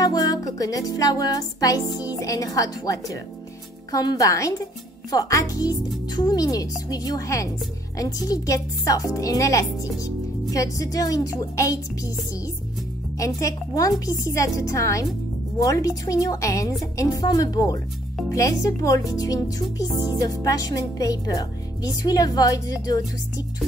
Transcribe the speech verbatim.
Flour, coconut flour, spices and hot water. Combined for at least two minutes with your hands until it gets soft and elastic. Cut the dough into eight pieces and take one piece at a time. Roll between your hands and form a ball. Place the ball between two pieces of parchment paper. This will avoid the dough to stick to